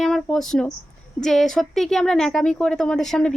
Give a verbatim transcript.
আমার প্রশ্ন যে সত্যি কি আমরা ন্যাকামি করে তোমাদের সামনে